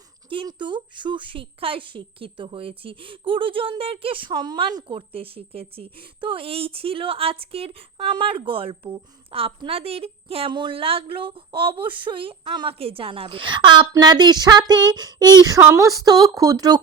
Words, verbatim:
কিন্তু সুশিক্ষায় শিক্ষিত হয়েছি, গুরুজনদেরকে সম্মান করতে শিখেছি। তো এই ছিল আজকের আমার গল্প। আপনাদের কেমন লাগলো অবশ্যই আমাকে জানাবে। আপনাদের সাথে এই সমস্ত ক্ষুদ্র